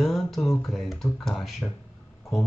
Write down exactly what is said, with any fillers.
tanto no crédito caixa como